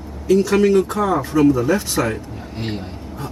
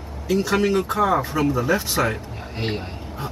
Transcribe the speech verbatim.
Incoming a car from the left side. Yeah, A I.